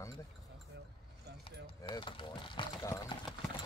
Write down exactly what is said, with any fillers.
Andy. Stand still. Stand still. There's the boy. Stand.